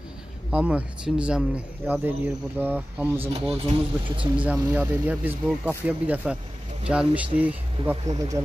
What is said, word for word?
Hamı Çinli zəmini yad eləyir burada. Hamımızın borcumuzdur ki, Çinli zəmini yad eləyir. Biz bu qapıya bir dəfə gəlmişdik. Bu qapıya da gələ